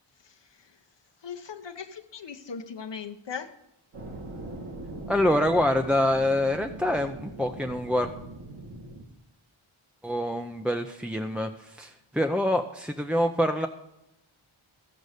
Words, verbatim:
Alessandro, che film hai visto ultimamente? Allora, guarda, eh, in realtà è un po' che non guardo un bel film, però se dobbiamo parlare